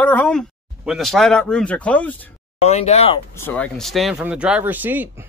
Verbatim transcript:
motorhome when the slide out rooms are closed. Find out so I can stand from the driver's seat